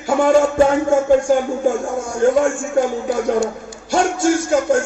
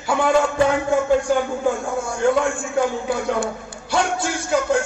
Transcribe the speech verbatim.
हमारा बैंक का पैसा लूटा जा रहा है, एल आई सी का लूटा जा रहा है, हर चीज का पैसा